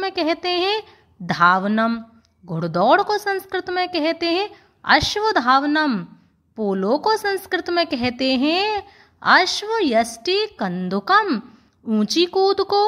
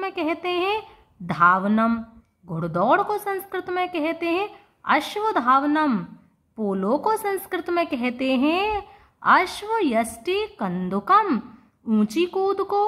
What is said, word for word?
में कहते हैं धावनम। घुड़दौड़ को संस्कृत में कहते हैं अश्वधावनम। पोलो को संस्कृत में कहते हैं अश्वयष्टि कंदुकम। ऊंची कूद को